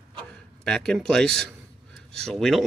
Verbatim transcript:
back in place, so we don't